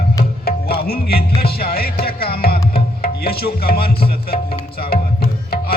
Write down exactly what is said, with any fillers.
वाहून घेतलं शाळेच्या कामात, यशोकमान सतत उंचावत.